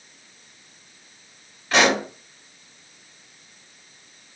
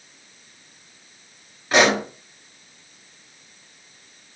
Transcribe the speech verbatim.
(no speech)